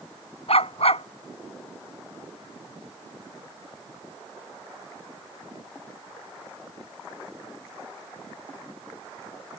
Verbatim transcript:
(no speech)